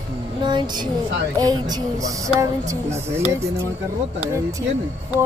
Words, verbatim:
nineteen, eighteen, seventeen, sixteen, fifteen,